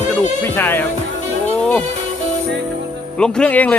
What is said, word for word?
กระดูกพี่ชายครับโอ้ลงเครื่องเองเลย